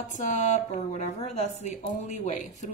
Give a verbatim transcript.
WhatsApp or whatever. That's the only way, through